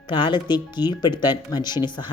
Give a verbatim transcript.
കാലത്തെ കീഴ്പ്പെടുത്താൻ മനുഷ്യനെ സഹായിക്കും.